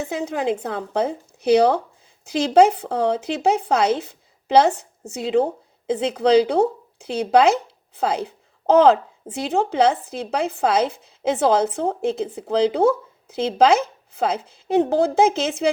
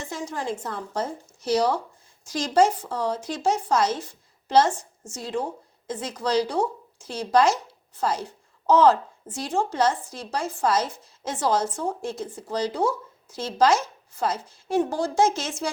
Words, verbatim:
Listen to an example. Here three by uh, three by five plus zero is equal to three by five, or zero plus three by five is also is equal to three by five. In both the case we are